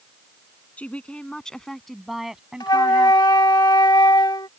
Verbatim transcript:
She became much affected by it and cried out,